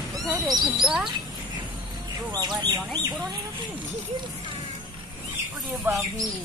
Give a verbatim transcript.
কোথায় রে ঠান্ডা ও বাবা রে অনেক বড় হয়ে গেছে ওরে বাবা রে